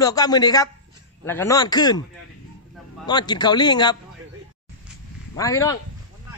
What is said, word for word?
เปลือกก้อนมือนี้ครับแล้วก็นอนขึ้นนอนกินข้าวลิงครับมาพี่น้อง